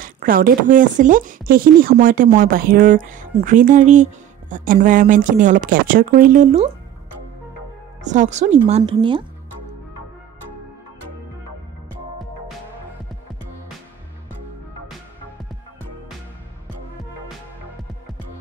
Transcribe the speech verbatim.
crowded হৈ আছিলে সেইখিনি সময়তে মই বাহিৰৰ গ্ৰীনাৰী এনভাইৰনমেণ্টখিনি অলপ কেপচাৰ কৰি ললোঁ চাওকচোন ইমান ধুনীয়া